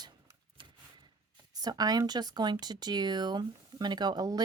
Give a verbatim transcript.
So I am just going to do, I'm going to go a little